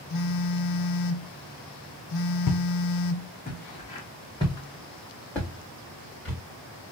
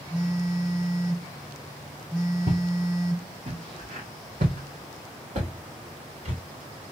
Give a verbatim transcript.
(no speech)